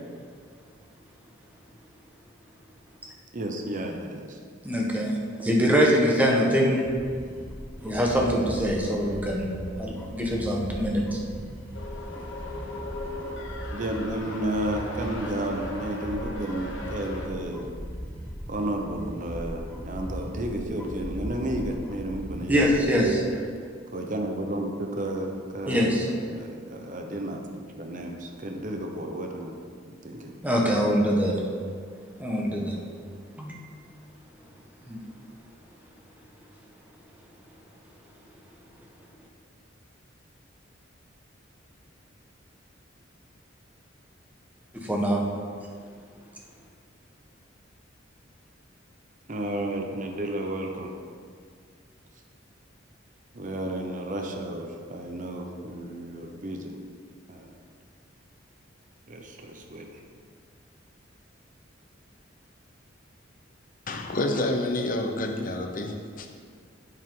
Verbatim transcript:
Yes, yeah. Okay. He derives in this kind of thing. He has something to say, so we can I'll give him some two minutes. Dia menggunakan dengan honorable yang tak tiga cuci dengan ni kan minum. Yes, yes. Kau jangan belum ke yes. Dia nak the names can do the what thank you. Okay, I will do that. I will do that. For now. Uh, Nadila, welcome. We are in Russia. I know you're busy. Uh, let's, let's wait. Where's the money of God now?